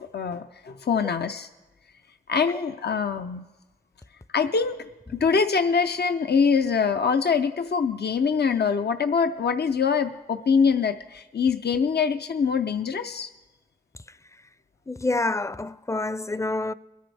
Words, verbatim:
uh, phone hours. And um, I think today's generation is uh, also addicted for gaming and all. What about what is your opinion that is gaming addiction more dangerous? Yeah, of course, you know.